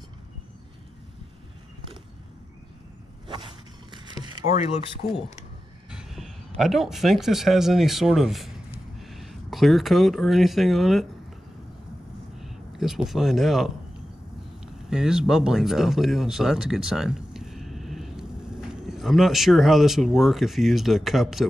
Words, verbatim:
Already looks cool. I don't think this has any sort of clear coat or anything on it. Guess we'll find out. It is bubbling it's though, definitely doing so that's a good sign. I'm not sure how this would work if you used a cup that